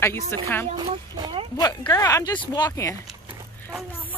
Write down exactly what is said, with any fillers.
I used to come. What, girl? I'm just walking.